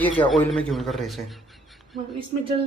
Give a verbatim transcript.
ये क्या ऑयल में क्यों कर रहे हैं इसे? इसमें जल